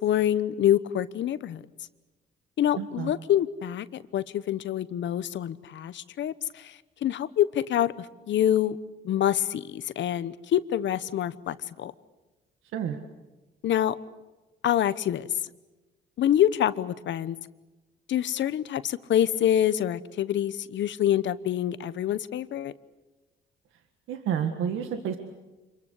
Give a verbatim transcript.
exploring new quirky neighborhoods. You know, Uh-huh. looking back at what you've enjoyed most on past trips can help you pick out a few must sees and keep the rest more flexible. Sure. Now, I'll ask you this. When you travel with friends, do certain types of places or activities usually end up being everyone's favorite? Yeah. Well, usually places